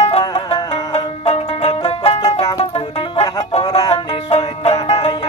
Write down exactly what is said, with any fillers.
এত কষ্ট কাম করিয়া পরাণে সয় না